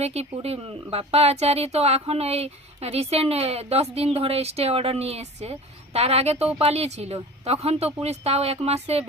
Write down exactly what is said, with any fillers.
कि पूरी बाप्पा आचार्य तो এখন এই রিসেন্ট দশ দিন ধরে স্টে অর্ডার নিয়ে এসেছে, তার আগে তো পালিয়েছিল, তখন তো পুলিশ তাও এক মাসে